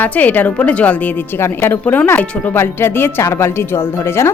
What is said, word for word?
আছে এটার উপরে জল দিয়ে দিচ্ছি, কারণ এটার উপরেও না এই ছোট বালতিটা দিয়ে চার বালতি জল ধরে, জানো